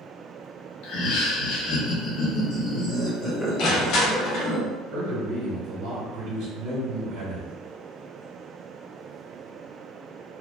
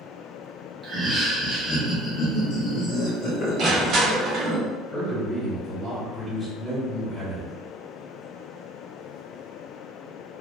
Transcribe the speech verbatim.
Further reading of the law produced no new evidence.